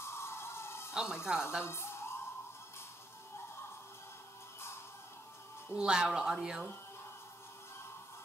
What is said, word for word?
Oh my god, that was loud audio.